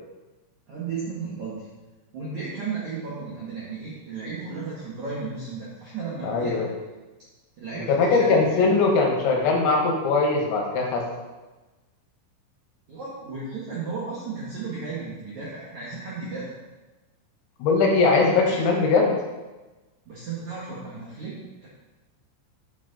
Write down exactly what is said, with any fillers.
كمان ده اسمه تيم مالتي. وبيحكمنا العيب برضه من عندنا، يعني ايه اللعيبه كلها كانت في البرايم الموسم ده، فاحنا لما رجعنا ايوه، اللعيبه انت فاكر الكبيره. كان سنه كان شغال معاكم كويس بعد كده خس. اه والفكره ان هو اصلا كانسيلو بيهاجم مش بيدافع، احنا عايزين حد يدافع. بقول لك ايه، عايز باك شمال بجد. بس انت تعرف لما احنا فليك